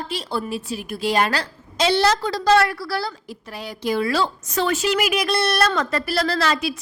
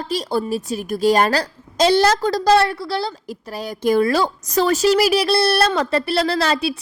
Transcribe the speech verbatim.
ബാക്കി ഒന്നിച്ചിരിക്കുകയാണ്. എല്ലാ കുടുംബ വഴക്കുകളും ഇത്രയൊക്കെയുള്ളൂ. സോഷ്യൽ മീഡിയകളെല്ലാം മൊത്തത്തിൽ ഒന്ന് നാട്ടിച്ച്